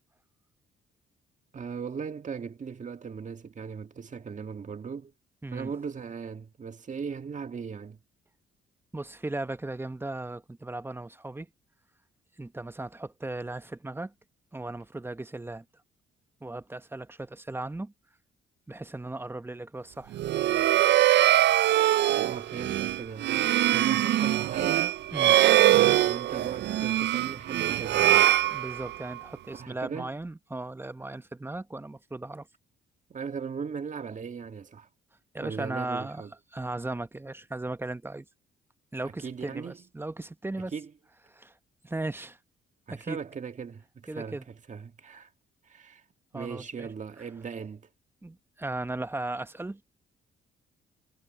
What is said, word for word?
أه والله انت جيت لي في الوقت المناسب، يعني كنت لسه هكلمك برضو. انا امم برضو زهقان، بس ايه هنلعب ايه يعني؟ بص، في لعبة كده جامدة كنت بلعبها أنا وصحابي. أنت مثلا هتحط لاعب في دماغك وأنا المفروض هجيس اللاعب ده، وهبدأ أسألك شوية أسئلة عنه بحيث إن أنا أقرب للإجابة الصح. اه فهمتك كده. يعني افكر في حاجة امم وانت بقى تفضل تسألني لحد ما توصل. بالظبط، يعني أنت تحط اسم صح لاعب كده؟ معين اه لاعب معين في دماغك وأنا المفروض أعرفه. ايوه، طب المهم هنلعب على ايه يعني يا صح؟ يا باشا ولا لعبة أنا بالحب؟ هعزمك، يا باشا هعزمك اللي أنت عايزه. لو اكيد كسبتني يعني. بس لو كسبتني بس اكيد. ماشي. أكيد. هكسبك كده كده، كده هكسبك كده. هكسبك. خلاص ماشي، ماشي. يلا ابدأ انت. أنا اللي هسأل.